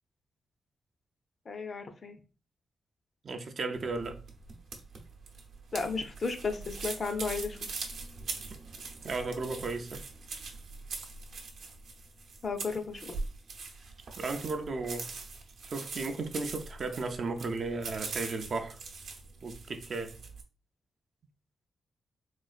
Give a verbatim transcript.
ايوه عارفاه. يعني شفتيه قبل كده ولا لا؟ لا ما شفتوش بس سمعت عنه، عايزه اشوفه. اه تجربة كويسة. هجرب اشوفه. لا انت برضو شفتي، ممكن تكوني شفت حاجات نفس المخرج اللي هي تاج البحر والكيت كات.